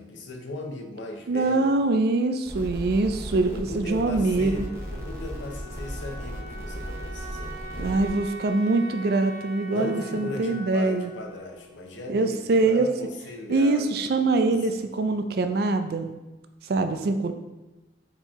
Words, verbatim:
Precisa de um amigo mais velho. Não, isso, isso. Ele precisa de um amigo. Vou tentar ser esse amigo que você está precisando. Ai, vou ficar muito grata, amigo. Olha, você não tem ideia. Eu sei, eu sei. E isso, chama ele assim como não quer nada, sabe? Assim,